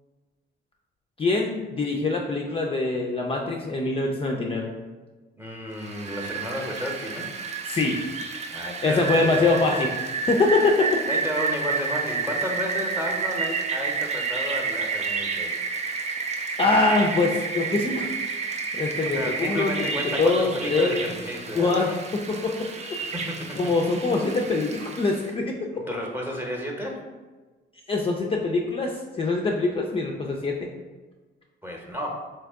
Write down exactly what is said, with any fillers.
¿Quién dirigió la película de La Matrix en mil novecientos noventa y nueve? Mm, las hermanas Wachowski, ¿no? Sí. Ah, Eso fue demasiado fácil. Ahí te va un igual de fácil. ¿Cuántas veces Arnold ha interpretado a la Terminator? Ay, pues lo que sí. Este, o sea, simplemente cuenta dos, tres, cuatro. Como, son como siete películas, creo. ¿Tu respuesta sería siete? ¿Son siete películas? Si son siete películas, mi respuesta es siete. Pues no.